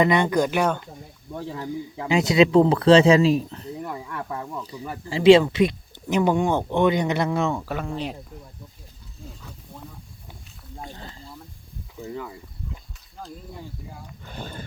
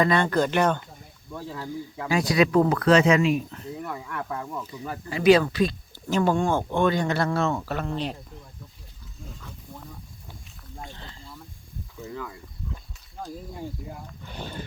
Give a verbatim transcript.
นางเกิดแล้วนางจะได้ปลูกมะเขือแถวนี้อันเบี้ยพริกยังบ่งอกโอ้ยังกำลังงอกกำลังแงก